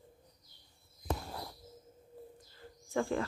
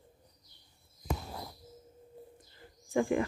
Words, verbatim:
صافي